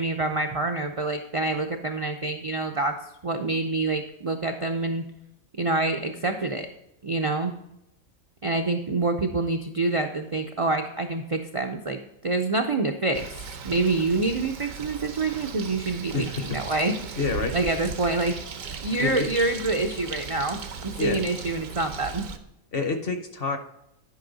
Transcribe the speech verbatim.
me about my partner, but like then I look at them and I think, you know, that's what made me like look at them and, you know, I accepted it, you know. And I think more people need to do that, to think, oh, I, I can fix them. It's like, there's nothing to fix. Maybe you need to be fixing the situation because you shouldn't be thinking that way. Yeah, right. Like at this point, like you're you're the issue right now. I'm seeing yeah. an issue and it's not them. It, it takes time.